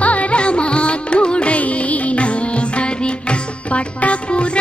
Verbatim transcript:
పరమాత్ముడైన Hari పట్టపుర